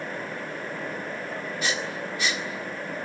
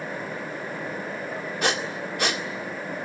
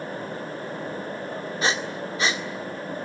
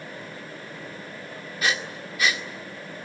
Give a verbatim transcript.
(no speech)